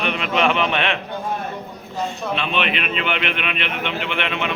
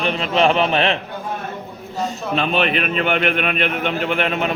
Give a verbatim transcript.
हवामहे नमो हिरण्यवाव्यजनन्यदितं च पदेन